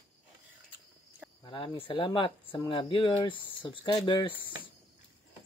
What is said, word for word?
Maraming salamat sa mga viewers, subscribers.